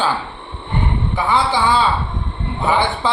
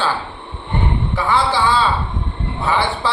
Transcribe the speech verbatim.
कहाँ कहाँ भाजपा